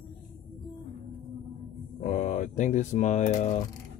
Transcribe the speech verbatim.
Uh, I think this is my uh,